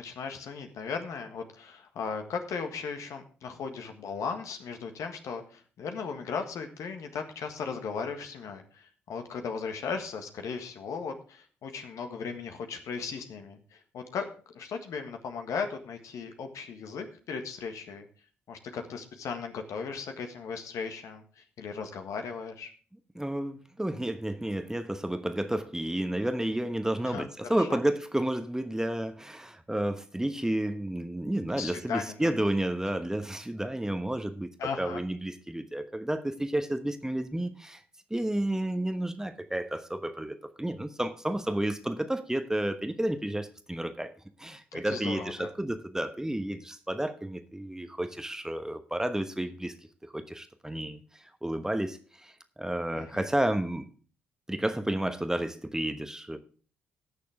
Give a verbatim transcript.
начинаешь ценить, наверное. Вот а, как ты вообще еще находишь баланс между тем, что, наверное, в эмиграции ты не так часто разговариваешь с семьей, а вот когда возвращаешься, скорее всего, вот очень много времени хочешь провести с ними. Вот как, что тебе именно помогает вот найти общий язык перед встречей? Может, ты как-то специально готовишься к этим вот встречам или разговариваешь? Ну ну нет нет нет, нет особой подготовки и, наверное, ее не должно быть. Особая Хорошо. подготовка может быть для, э, встречи, м, не знаю, для Свидание, да? собеседования, да, для свидания, может быть, пока вы Ага. не близкие люди. А когда ты встречаешься с близкими людьми, тебе не нужна какая-то особая подготовка. Не, ну, сам само собой, из подготовки- это ты никогда не приезжаешь с пустыми руками. Когда Это ты здорово, едешь да. откуда-то, да, ты едешь с подарками, ты хочешь, э, порадовать своих близких, ты хочешь, чтобы они улыбались. Э, Мгм. хотя, м, прекрасно понимаю, что даже если ты приедешь, э,